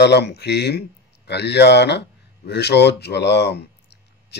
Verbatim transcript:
మంగళముఖీం కళ్యాణ వేషోజ్వలాం